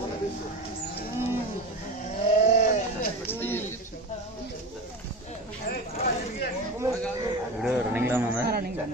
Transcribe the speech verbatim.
Running లో ఉందా?